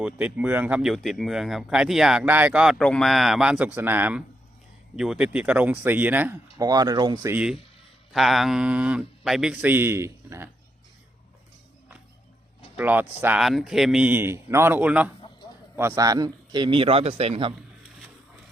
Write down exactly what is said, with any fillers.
อยู่ติดเมืองครับอยู่ติดเมืองครับใครที่อยากได้ก็ตรงมาบ้านสุขสนามอยู่ติดติดกับโรงสีนะเพราะว่าโรงสีทางไปบิ๊กซีนะปลอดสารเคมีเนาะน้องอุ่นเนาะปลอดสารเคมีร้อยเปอร์เซ็นต์ครับ